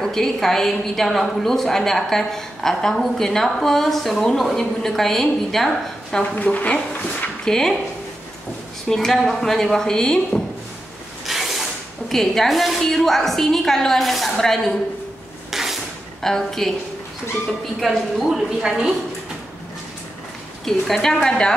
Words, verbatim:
Okey, kain bidang enam puluh. So anda akan uh, tahu kenapa seronoknya guna kain bidang enam puluh eh. Okey. Bismillahirrahmanirrahim. Okey, jangan tiru aksi ni kalau anda tak berani. Okey. So kita tepikan dulu lebihan ni. Okey, kadang-kadang